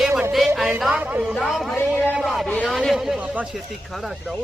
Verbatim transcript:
ਵੱਡੇ ਐਡਾ ਕੋਡਾ ਫੜਿਆ ਬਾਬਿਆਂ ਨੇ। ਬਾਬਾ ਛੇਤੀ ਖਾੜਾ ਛਡਾਓ।